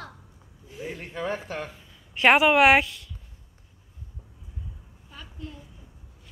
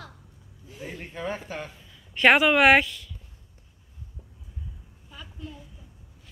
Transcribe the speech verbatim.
Lily, ga weg daar. Ga dan weg.